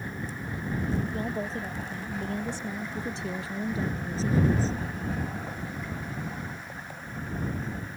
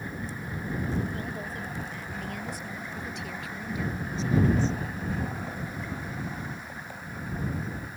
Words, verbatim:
Laura bolted up again and began to smile through the tears rolling down her rosy face.